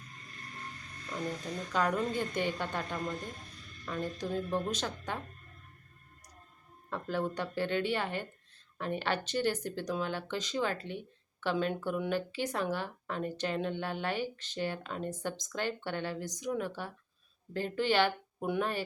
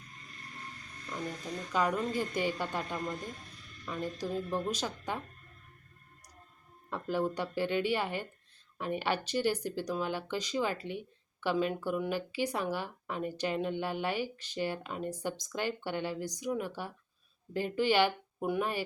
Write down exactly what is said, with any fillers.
आणि आता मी काढून घेते एका ताटामध्ये आणि तुम्ही बघू शकता आपले उत्तप्पे रेडी आहेत। आणि आजची रेसिपी तुम्हाला कशी वाटली कमेंट करून नक्की सांगा आणि चॅनलला लाईक शेअर आणि सबस्क्राइब करायला विसरू नका। भेटूयात पुन्हा एक